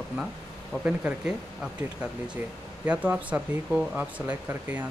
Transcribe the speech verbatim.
अपना ओपन करके अपडेट कर लीजिए। या तो आप सभी को आप सेलेक्ट करके यहाँ